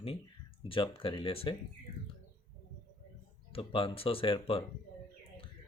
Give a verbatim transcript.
જપ્ત કરી લેશે. તો પાંચસો શેર પર